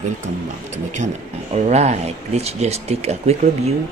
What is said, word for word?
Welcome back to my channel. Alright, let's just take a quick review